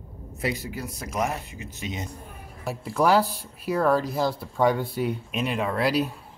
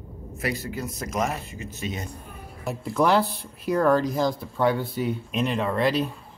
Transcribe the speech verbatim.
face against the glass, you could see it. Like the glass here already has the privacy in it already.